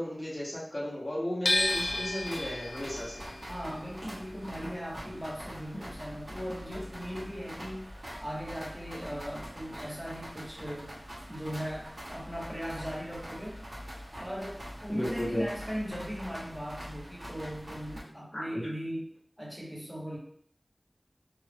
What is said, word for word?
उनके जैसा करूँ और वो मेरे इंस्पिरेशन भी रहे हैं हमेशा से। हाँ, बिल्कुल, बिल्कुल, मैं भी आपकी बात से बिल्कुल सहमत हूँ और मुझे उम्मीद भी है कि आगे जाके अ, तुम ऐसा ही कुछ जो है अपना प्रयास जारी रखोगे और उम्मीद है बिल्कुल कि है। नेक्स्ट टाइम जब भी हमारी बात होगी तो तुम अपने बिल इन्हीं अच्छे किस्सों को